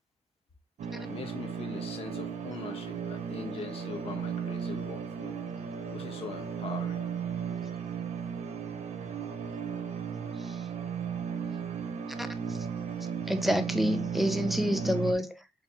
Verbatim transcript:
It makes me feel a sense of ownership and agency over my creative work, which is so empowering. Exactly, agency is the word.